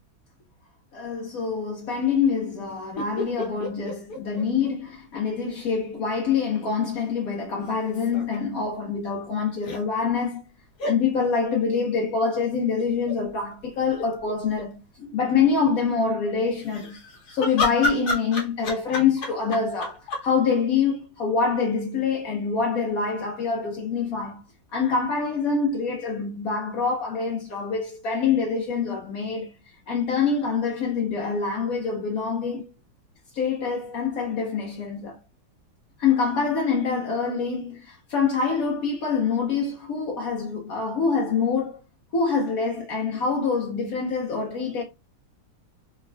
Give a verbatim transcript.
Uh, so spending is uh, rarely about just the need, and it is shaped quietly and constantly by the comparisons and often without conscious awareness. And people like to believe their purchasing decisions are practical or personal, but many of them are relational. So we buy in, in a reference to others, uh, how they live, how, what they display, and what their lives appear to signify. And comparison creates a backdrop against uh, which spending decisions are made, and turning consumptions into a language of belonging, status, and self definitions. And comparison enters early. From childhood, people notice who has uh, who has more, who has less, and how those differences are treated